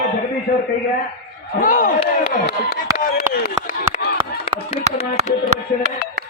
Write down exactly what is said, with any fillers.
ಜಗದೀಶ್ ಅವ್ರ ಕೈಗೆ ಅತ್ಯುತ್ತಮ ಕ್ಷೇತ್ರ ರಕ್ಷಣೆ